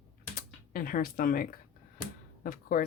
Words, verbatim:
and her stomach, of course.